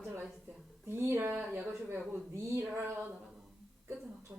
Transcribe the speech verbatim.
Dira, jag går över och dira, 끝은